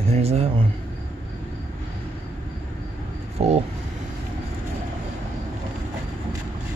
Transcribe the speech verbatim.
There's that one. Full.